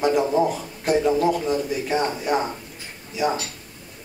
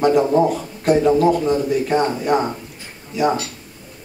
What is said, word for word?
Maar dan nog, kan je dan nog naar de W K? Ja, ja.